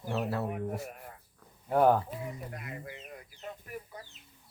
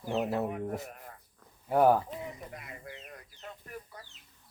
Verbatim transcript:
นอนเอาอยู่เออจะได้ไปเออจะชอบซื้อก่อน